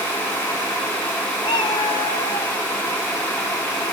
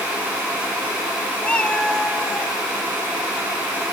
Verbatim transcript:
(no speech)